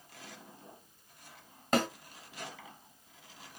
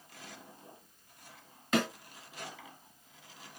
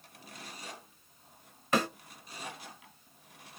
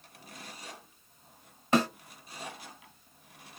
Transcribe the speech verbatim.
(no speech)